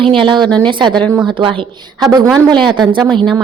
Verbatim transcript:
महिन्याला अनन्यसाधारण महत्त्व आहे. हा भगवान भोलेनाथांचा महिना